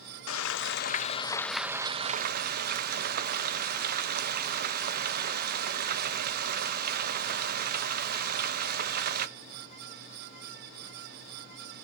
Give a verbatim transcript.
(no speech)